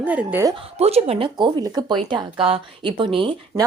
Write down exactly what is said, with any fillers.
இருந்து பூஜை பண்ண கோவிலுக்கு போயிட்டாக்கா. இப்போ நீ